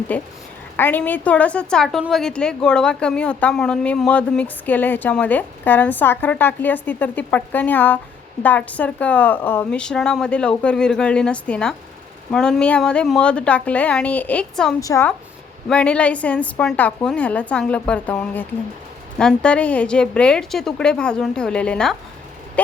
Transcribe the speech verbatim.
आणि मी थोडंसं चाटून बघितले, गोडवा कमी होता म्हणून मी मध मिक्स केलं ह्याच्यामध्ये, कारण साखर टाकली असती तर ती पटकन ह्या दाटसर क मिश्रणामध्ये लवकर विरघळली नसती ना, म्हणून मी ह्यामध्ये मध टाकलं आहे आणि एक चमचा व्हॅनिला इसेन्स पण टाकून ह्याला चांगलं परतवून घेतलं. नंतर हे जे ब्रेडचे तुकडे भाजून ठेवलेले ना